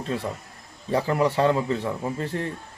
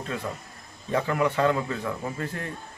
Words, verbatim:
పుట్టింది సార్. అక్కడ మళ్ళీ సాయం పంపించారు సార్. పంపించి